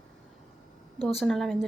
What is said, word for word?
தோசை நல்லா வெந்து